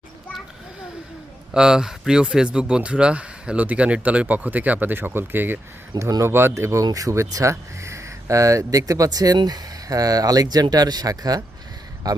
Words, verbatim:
প্রিয় ফেসবুক বন্ধুরা, লতিকা নৃত্যালয়ের পক্ষ থেকে আপনাদের সকলকে ধন্যবাদ এবং শুভেচ্ছা। দেখতে পাচ্ছেন আলেকজান্ডার শাখা